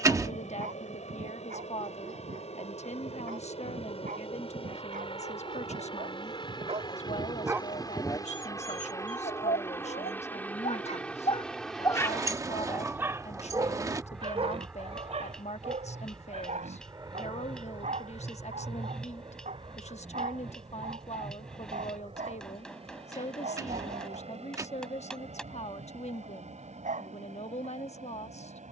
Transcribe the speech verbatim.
after the death of the peer his father, and ten pounds sterling were given to the king as his purchase money, as well as for divers concessions, tolerations, and immunities, that Thomas brought up and showed to be a mountebank at markets and fairs. Harrow Hill produces excellent wheat, which is turned into fine flour for the royal table, so the sea renders every service in its power to England, and when a nobleman is lost,